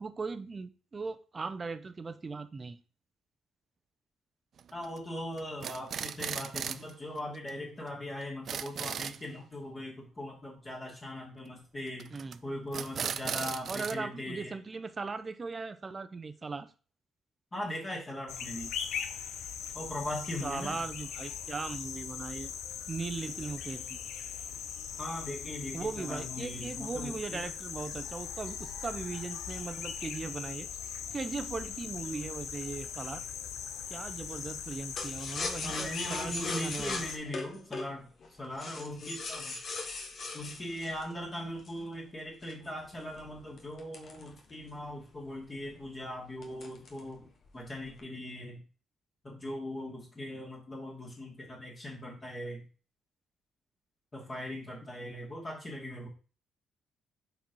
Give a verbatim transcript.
वो कोई वो आम डायरेक्टर के बस की बात नहीं। हाँ वो तो आपकी सही बात है, मतलब जो अभी डायरेक्टर अभी आए मतलब वो तो अभी इतने मशहूर हो गए खुद को, मतलब ज्यादा शान में मस्त थे, कोई कोई मतलब ज्यादा। और अगर आप रिसेंटली में सालार देखे हो या सालार की नहीं? सालार हाँ देखा है, सालार मैंने और प्रभास की सालार भी भाई क्या मूवी बनाई है, नील नितिन मुकेश की। हाँ देखे देखे वो भी भाई एक एक वो भी मुझे डायरेक्टर बहुत अच्छा, उसका उसका भी विजन ने मतलब केजीएफ बनाई है। केजीएफ वर्ल्ड की मूवी है वैसे ये सालार, क्या जबरदस्त प्रेजेंट किया उन्होंने। उसकी उसके अंदर का मेरे को एक कैरेक्टर इतना अच्छा लगा, मतलब जो उसकी माँ उसको बोलती है पूजा, अभी वो उसको बचाने के लिए तब जो वो उसके मतलब वो दुश्मन के साथ एक्शन करता है, तो फायरिंग करता है, बहुत अच्छी लगी मेरे को।